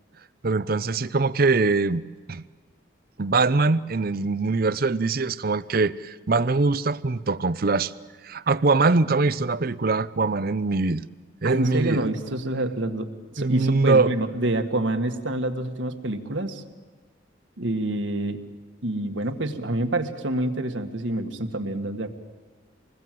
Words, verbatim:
Pero entonces sí como que Batman en el universo del D C es como el que más me gusta junto con Flash. Aquaman, nunca me he visto una película de Aquaman en mi vida. Ah, ¿en En mi serio no he vida. visto esas- las dos? Hizo pues, bueno, No. de Aquaman están las dos últimas películas. eh, y bueno, pues a mí me parece que son muy interesantes y me gustan también las de Aquaman.